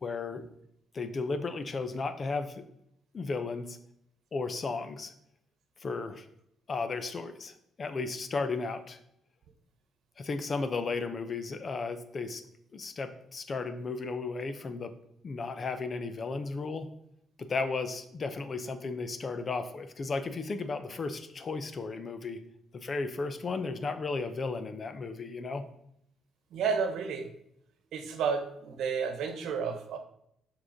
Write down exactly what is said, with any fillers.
where they deliberately chose not to have villains or songs for uh, their stories, at least starting out. I think some of the later movies, uh, they step started moving away from the not having any villains rule, but that was definitely something they started off with. Because like if you think about the first Toy Story movie, the very first one, there's not really a villain in that movie, you know? Yeah, not really. It's about the adventure of